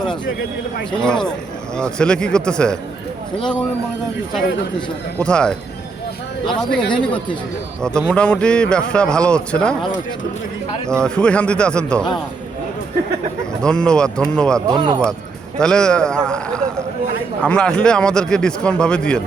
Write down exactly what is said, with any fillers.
ছেলে কি করতেছে? কোথায়? তো মোটামুটি ব্যবসা ভালো হচ্ছে না? সুখে শান্তিতে আছেন তো? ধন্যবাদ ধন্যবাদ ধন্যবাদ। তাহলে আমরা আসলে আমাদেরকে ডিসকাউন্ট ভাবে দিয়েন।